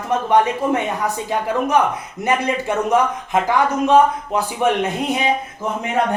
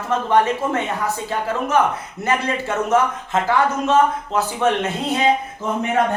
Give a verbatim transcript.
नामक वाले को मैं यहाँ से क्या करूंगा, नेगलेक्ट करूंगा, हटा दूंगा। पॉसिबल नहीं है तो मेरा